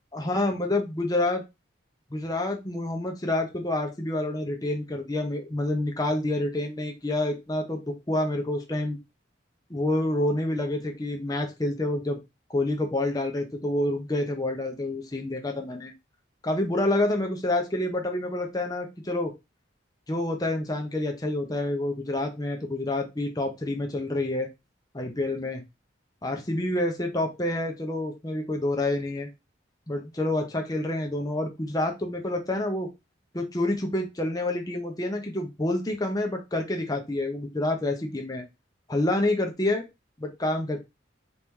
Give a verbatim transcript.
हाँ मतलब गुजरात गुजरात मोहम्मद सिराज को तो आरसीबी वालों ने रिटेन कर दिया, मे- मतलब निकाल दिया, रिटेन नहीं किया। इतना तो दुख हुआ मेरे को उस टाइम। वो रोने भी लगे थे कि मैच खेलते वक्त जब कोहली को बॉल डाल रहे थे तो वो रुक गए थे बॉल डालते हुए, सीन देखा था मैंने। काफी बुरा लगा था मेरे को सिराज के लिए, बट अभी मेरे को लगता है ना कि चलो, जो होता है इंसान के लिए अच्छा ही होता है। वो गुजरात में है तो गुजरात भी टॉप थ्री में चल रही है आईपीएल में। आरसीबी भी वैसे टॉप पे है, चलो उसमें भी कोई दो राय नहीं है। बट चलो अच्छा खेल रहे हैं दोनों। और गुजरात तो मेरे को लगता है ना, वो जो चोरी छुपे चलने वाली टीम होती है ना, कि जो बोलती कम है बट करके दिखाती है, वो गुजरात वैसी टीम है। हल्ला नहीं करती है बट काम कर